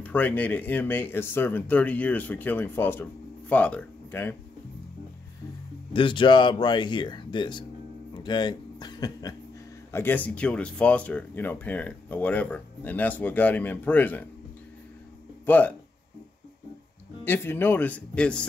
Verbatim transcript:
Impregnated inmate is serving thirty years for killing foster father. Okay. This job right here, this, okay. I guess he killed his foster, you know, parent or whatever. And that's what got him in prison. But if you notice, it's